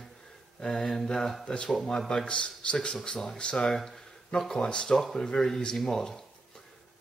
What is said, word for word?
and uh, that's what my Bugs six looks like. So not quite stock, but a very easy mod.